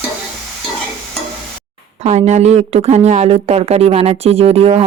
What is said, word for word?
finally একটুখানি আলুর তরকারি বানাচ্ছি, যদিও